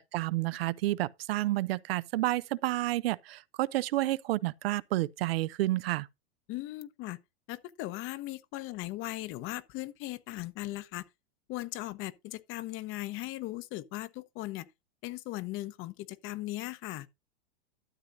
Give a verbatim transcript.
กรรมนะคะที่แบบสร้างบรรยากาศสบายๆเนี่ยก็จะช่วยให้คนน่ะกล้าเปิดใจขึ้นค่ะ อืมค่ะแล้วถ้าเกิดว่ามีคนหลายวัยหรือว่าพื้นเพต่างกันล่ะคะควรจะออกแบบกิจกรรมยังไงให้รู้สึกว่าทุกคนเนี่ยเป็นส่วนหนึ่งของกิจกรรมเนี้ยค่ะ